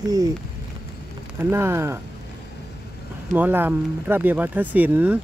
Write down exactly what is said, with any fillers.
ที่คณะหมอลำระเบียบวัฒนศิลป์